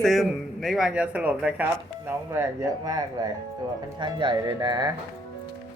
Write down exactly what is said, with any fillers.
ซึมไม่วางยาสลบนะครับน้องแรงเยอะมากเลยตัวค่อนข้างใหญ่เลยนะ